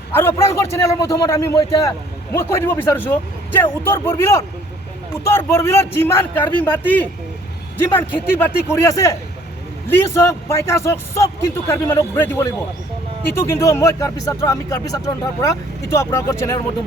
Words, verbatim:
আৰু আপোনালোকৰ চেনেলৰ মাধ্যমত আমি মই এতিয়া মই কৈ দিব বিচাৰিছোঁ যে উত্তৰ বৰবিলত উত্তৰ বৰবিলত যিমান কাৰ্বি মাটি যিমান খেতি বাতি কৰি আছে লিজ হওক বাইকাছ হওক চব কিন্তু কাৰ্বি মানুহক ঘূৰাই দিব লাগিব। এইটো কিন্তু মই কাৰ্বি ছাত্ৰ আমি কাৰ্বি ছাত্ৰ অন্ধাৰ পৰা এইটো আপোনালোকৰ চেনেলৰ মাধ্যমত